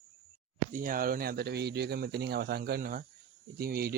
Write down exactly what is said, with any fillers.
ඉතින් යාළුවනේ අදට වීඩියෝ එක මෙතනින් අවසන් කරනවා. ඉතින් වීඩියෝ